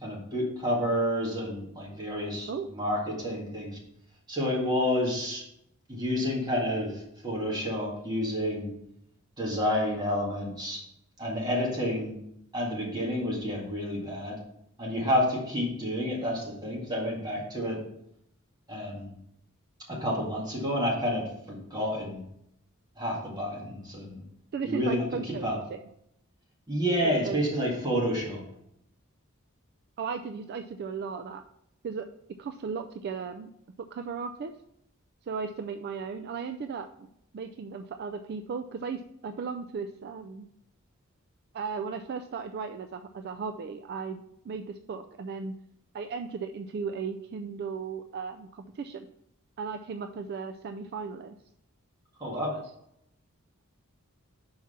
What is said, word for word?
kind of book covers and like various Oh, marketing things. So it was using kind of Photoshop, using design elements, and the editing at the beginning was, yeah, really bad. And you have to keep doing it. That's the thing. Because I went back to it um, a couple months ago, and I've kind of forgotten half the buttons, and so this you is really like have to keep up. Photoshop, is it? Yeah, it's So, basically like Photoshop. oh, I did used I used to do a lot of that because it costs a lot to get a, a book cover artist. So I used to make my own, and I ended up making them for other people because I used, I belonged to this. Um, uh, when I first started writing as a as a hobby, I made this book, and then I entered it into a Kindle um, competition, and I came up as a semi-finalist. Oh wow.